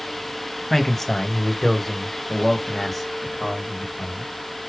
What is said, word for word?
Frankenstein, in the dozing, awoke and asked the cause of the pain.